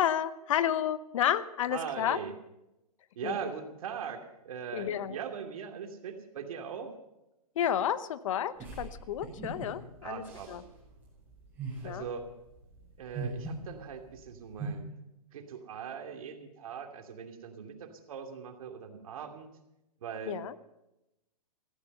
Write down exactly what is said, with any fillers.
Ja, hallo. Na, alles klar? Hi. Ja, guten Tag. Äh, Ja. ja, bei mir alles fit. Bei dir auch? Ja, soweit, ganz gut. Ja, ja, Ah, alles klar. top. Ja. Also, äh, ich habe dann halt ein bisschen so mein Ritual jeden Tag, also wenn ich dann so Mittagspausen mache oder am Abend, weil Ja.